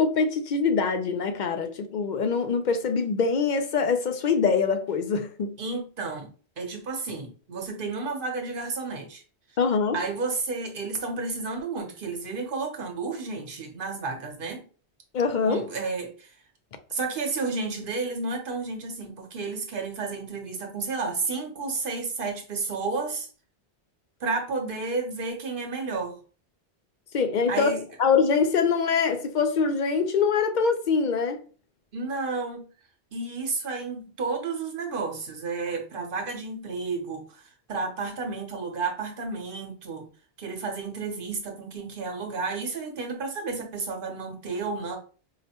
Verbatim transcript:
Competitividade, né, cara? Tipo, eu não, não percebi bem essa, essa sua ideia da coisa. Então, é tipo assim, você tem uma vaga de garçonete. Aham. Aí você, eles estão precisando muito, que eles vivem colocando urgente nas vagas, né? Aham. Um, é, só que esse urgente deles não é tão urgente assim, porque eles querem fazer entrevista com, sei lá, cinco, seis, sete pessoas pra poder ver quem é melhor. Sim, então assim, Aí, a urgência não é. Se fosse urgente, não era tão assim, né? não. E isso é em todos os negócios. É para vaga de emprego, para apartamento, alugar apartamento, querer fazer entrevista com quem quer alugar. Isso eu entendo para saber se a pessoa vai manter ou não.